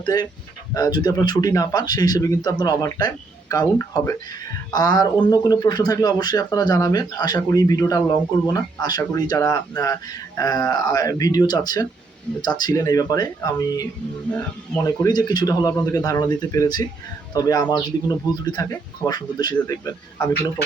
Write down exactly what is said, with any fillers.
যদি আপনারা ছুটি না পান সেই হিসেবে কিন্তু আপনার ওভারটাইম কাউন্ট হবে। আর অন্য কোনো প্রশ্ন থাকলে অবশ্যই আপনারা জানাবেন। আশা করি ভিডিওটা লং করব না। আশা করি যারা ভিডিও চাচ্ছেন চাচ্ছিলেন এই ব্যাপারে আমি মনে করি যে কিছুটা হলো আপনাদেরকে ধারণা দিতে পেরেছি। তবে আমার যদি কোনো ভুল ত্রুটি থাকে ক্ষমা সুন্দর দৃষ্টিতে দেখবেন। আমি কোনো